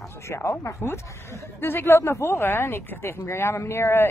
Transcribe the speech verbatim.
asociaal, maar goed. Dus ik loop naar voren en ik zeg tegen meneer, ja maar meneer,